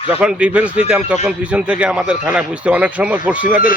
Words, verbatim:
যখন ডিফেন্স নিতাম তখন পিছন থেকে আমাদের থানা পুষতে অনেক সময় পশ্চিমাদের